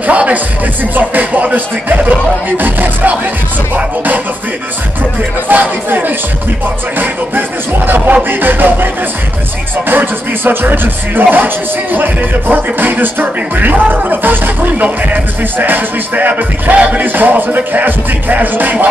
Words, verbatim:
Comics, it seems our fate brought us together, homie, we can't stop it. Survival of the fittest, prepare to finally finish. We about to handle business, one up or leaving no witness. This heat's some urgency, be such urgency, no urgency. Planet and perfectly disturbingly. Murder in the first degree, no amnesty, savagely stab at the cavities, causing a casualty, casually.